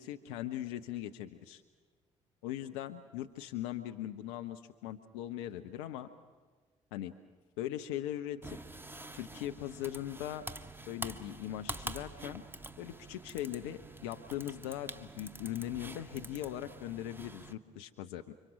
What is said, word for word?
kendi ücretini geçebilir. O yüzden yurt dışından birinin bunu alması çok mantıklı olmayabilir ama hani böyle şeyler üretip Türkiye pazarında böyle bir imaj çizerken böyle küçük şeyleri yaptığımız daha büyük ürünlerin yanında hediye olarak gönderebiliriz yurt dışı pazarına.